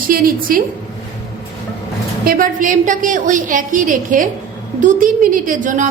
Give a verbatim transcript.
মিশিয়ে নিচ্ছি। এবার ফ্লেমটাকে ওই একই রেখে দু তিন মিনিটের জন্য